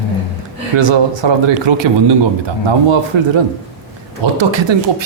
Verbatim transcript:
그래서 사람들이 그렇게 묻는 겁니다. 음. 나무와 풀들은 어떻게든 꽃